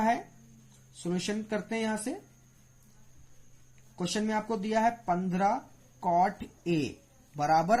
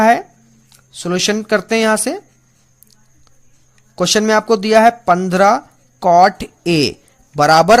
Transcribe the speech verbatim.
है, सॉल्यूशन करते हैं यहां से। क्वेश्चन में आपको दिया है पंद्रह कॉट ए बराबर